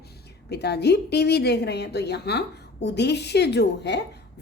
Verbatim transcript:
पिताजी टीवी देख रहे हैं। तो यहाँ उद्देश्य जो है